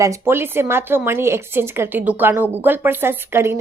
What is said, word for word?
પોલીસે માત્ર money exchange કરતી દુકાનો ગૂગલ પર સર્ચ કરીને